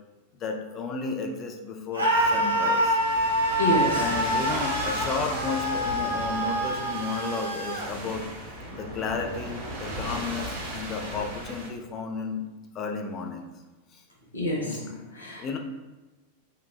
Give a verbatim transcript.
that only exist before sunrise. Yes. And you know, a short motivational, mo- uh, motivational monologue is about the clarity, the calmness, and the opportunity found in early mornings. Yes. You know,